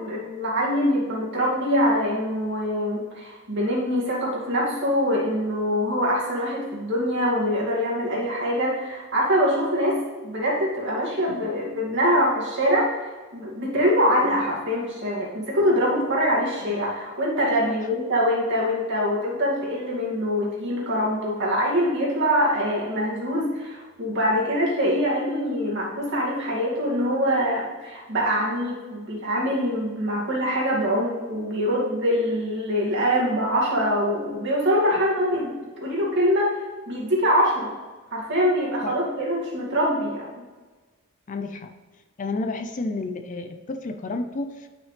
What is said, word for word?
العيل يبقى متربي على إنه بنبني ثقته في نفسه، وإنه هو أحسن واحد في الدنيا، وإنه يقدر يعمل أي حاجة. عارفة باشوف ناس بجد بتبقى ماشية ب- بابنها في الشارع، ب- بترموا علقة حرفيا في الشارع، يمسكوا يضربوا يتفرج عليه الشارع، وانت غبي وانت وانت وانت، وتفضل تقل منه وتهين كرامته، فالعيل بيطلع آه، مهزوز. وبعد كده تلاقيه يا عيني معكوس عليه في حياته، ان هو بقى عنيف وبيتعامل مع كل حاجة بعنف، وبيرد ال- القلم بعشرة، وبيوصل لمرحلة ان هو تقولي له كلمة بيديكي عشرة، حرفيا بيبقى صح، خلاص كأنه مش متربي يعني. عندك حق. يعني انا بحس ان ال- الطفل كرامته